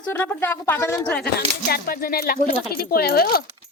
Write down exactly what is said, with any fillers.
फक्त पाच जण चार पाच जण लागतो किती पोळ्या होय हो